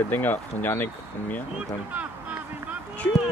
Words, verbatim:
Ich denke, von Yannick und mir. Und dann tschüss.